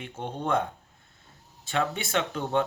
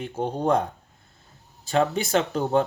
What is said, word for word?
को हुआ। छब्बीस अक्टूबर